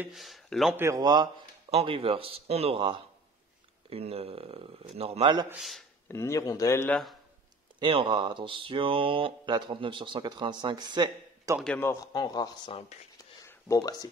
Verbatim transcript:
l'ampérois en reverse. On aura une euh, normale, une hirondelle et en rare. Attention, la trente-neuf sur cent quatre-vingt-cinq, c'est Torgamore en rare simple. Bon bah c'est